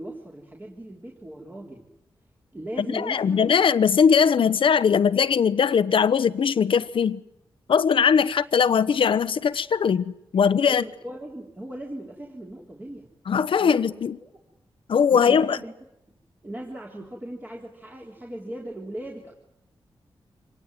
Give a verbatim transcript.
يوفر الحاجات دي للبيت هو الراجل. لازم تمام تمام، بس انت لازم هتساعدي لما تلاقي ان الدخل بتاع جوزك مش مكفي غصب عنك، حتى لو هتيجي على نفسك هتشتغلي وهتقولي انا. هو لازم هو لازم يبقى فاهم النقطه دي. اه فاهم، بس هو انت هيبقى نازله عشان خاطر انت عايزه تحققي حاجه زياده لاولادك.